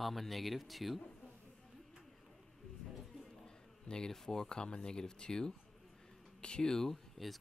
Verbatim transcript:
comma negative two, negative four comma negative two. Q is